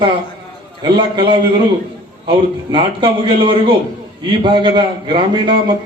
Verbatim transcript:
ಎಲ್ಲ ಕಲಾವಿದರು ಅವ್ರ ನಾಟಕ ಮುಗಿಯಲವರೆಗೂ ಈ ಭಾಗದ ಗ್ರಾಮೀಣ ಮತ್ತು